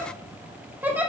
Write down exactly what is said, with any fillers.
(no speech)